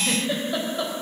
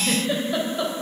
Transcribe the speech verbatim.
(no speech)